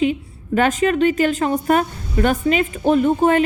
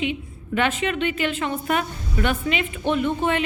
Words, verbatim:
রাশিয়ার দুই তেল সংস্থা রসনেফট ও লুকওয়েল